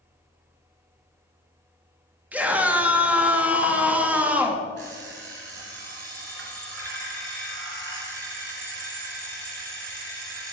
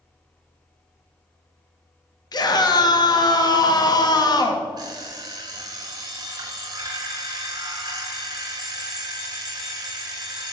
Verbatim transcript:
Go!